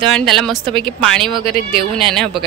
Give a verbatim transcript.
तर त्याला मस्तपैकी पाणी वगैरे देऊन आहे ना बघा